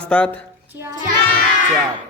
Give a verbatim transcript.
असतात चार.